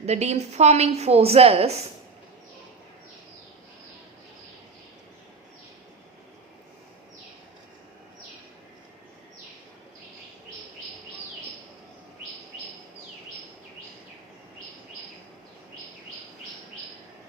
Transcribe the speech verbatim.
the deforming forces